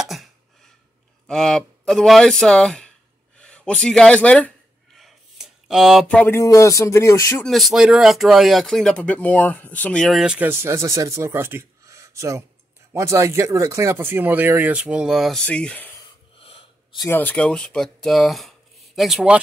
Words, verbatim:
Uh, otherwise, uh, we'll see you guys later. Uh, probably do uh, some video shooting this later after I uh, cleaned up a bit more some of the areas, because, as I said, it's a little crusty. So, once I get rid of, clean up a few more of the areas, we'll uh, see, see how this goes. But, uh, thanks for watching.